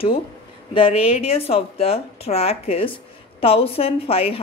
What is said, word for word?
two. The radius of the track is one thousand five